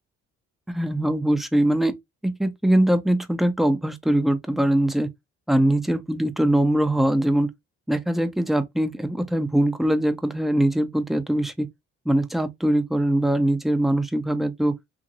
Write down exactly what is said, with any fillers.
হ্যাঁ, অবশ্যই। মানে এক্ষেত্রে কিন্তু আপনি ছোট একটা অভ্যাস তৈরি করতে পারেন যে আ নিজের প্রতি একটু নম্র হওয়া। যেমন দেখা যায় কি যে আপনি এক কথায় ভুল করলে যে এক কথায় নিজের প্রতি এত বেশি মানে চাপ তৈরি করেন বা নিজের মানসিকভাবে এত